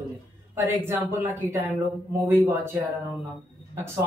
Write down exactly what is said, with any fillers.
for example నాకు ఈ టైంలో మూవీ వాచ్ చేయాలని ఉన్నా, నాకు